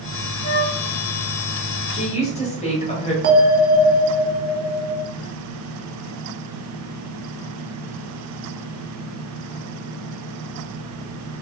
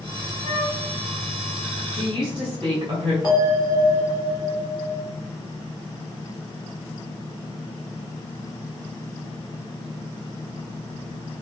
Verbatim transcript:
She used to speak of her...